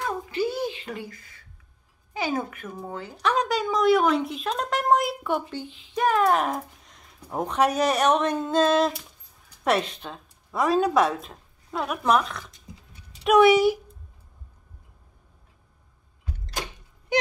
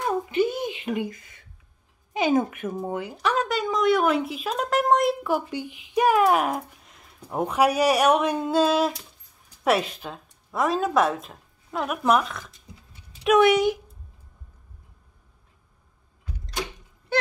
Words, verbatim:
Oh, die is lief. En ook zo mooi. Allebei mooie hondjes, allebei mooie koppies. Ja. Oh, ga jij Elwing uh, pesten? Wou je naar buiten? Nou, dat mag. Doei.